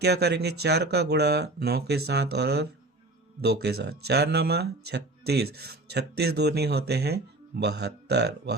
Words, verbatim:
क्या करेंगे, चार का गुणा नौ के साथ और दो के साथ, चार नामा छत्तीस, छत्तीस दूनी होते हैं बहत्तर।